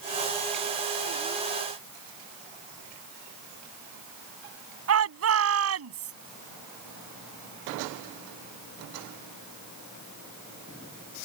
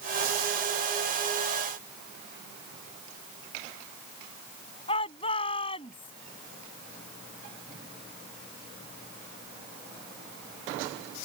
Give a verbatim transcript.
Advance!